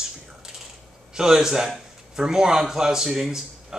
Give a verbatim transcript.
So there's that. For more on cloud seedings,